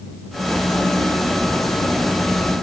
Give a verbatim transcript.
(no speech)